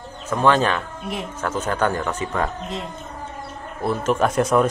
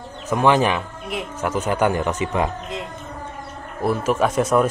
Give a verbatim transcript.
Semuanya? Nggih. Satu setan ya Rosibah. Nggih. Untuk aksesoris